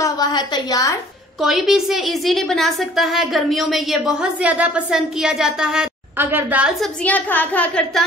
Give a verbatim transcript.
हुआ है तैयार। कोई भी इसे इजीली बना सकता है। गर्मियों में ये बहुत ज्यादा पसंद किया जाता है। अगर दाल सब्जियां खा खा कर